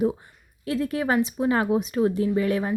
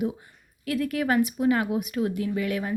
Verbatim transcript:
ಇದಕ್ಕೆ ಒಂದು ಸ್ಪೂನ್ ಆಗುವಷ್ಟು ಉದ್ದಿನಬೇಳೆ, ಒಂದು